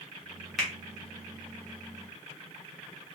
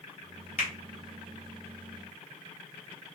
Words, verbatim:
(no speech)